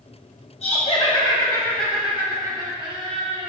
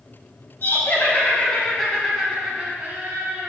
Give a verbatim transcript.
(no speech)